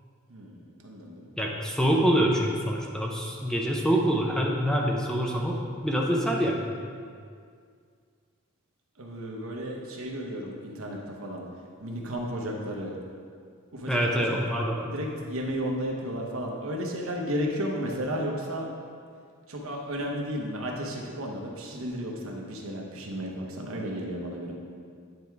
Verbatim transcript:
Ya soğuk oluyor çünkü sonuçta. Gece soğuk olur. Her neredeyse olursan ol biraz eser yani. Ee, Böyle şey görüyorum internette falan. Mini kamp ocakları. Ufacık Evet evet, ocak. onlar da var. Direkt yemeği onda yapıyorlar falan. Öyle şeyler gerekiyor mu mesela, yoksa çok a- önemli değil mi? Ateş yakıp onda da pişirilir, yoksa hani bir şeyler pişirmek, yoksa öyle geliyor bana benim.